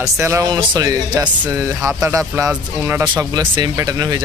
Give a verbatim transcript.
আর seller অনুসারে just হাতাটা plus ওনাটা সবগুলো সেম প্যাটার্নের হয়ে